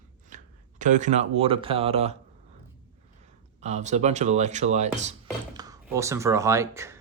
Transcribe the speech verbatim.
coconut water powder. Uh, so a bunch of electrolytes. Awesome for a hike.